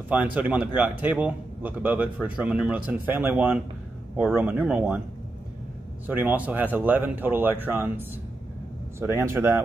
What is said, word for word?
Find sodium on the periodic table, look above it for its Roman numeral. It's in family one or Roman numeral one. Sodium also has eleven total electrons. So to answer that,